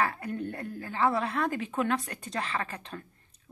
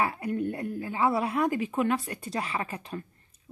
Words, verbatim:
العضلة هذه بيكون نفس اتجاه حركتهم.